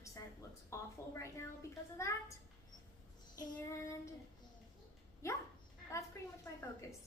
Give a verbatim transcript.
percent looks awful right now because of that. And yeah, that's pretty much my focus.